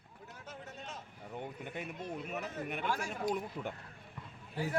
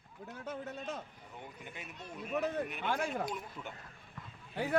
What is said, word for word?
റോഡിന്റെ കയ്യിൽ നിന്ന് ബോൾ ഇങ്ങനെ ബോൾ പൊട്ടൂടാ